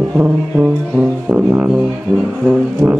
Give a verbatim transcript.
(no speech)